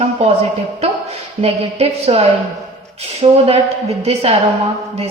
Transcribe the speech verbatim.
from positive to negative. So I will show that with this arrow mark. This